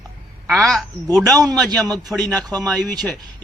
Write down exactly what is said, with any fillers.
આ ગોડાઉનમાં જ્યાં મગફળી નાખવામાં આવી છે